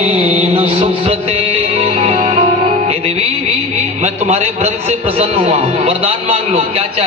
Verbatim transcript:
सुब्रते, हे देवी मैं तुम्हारे व्रत से प्रसन्न हुआ, वरदान मांग लो, क्या चाहिए?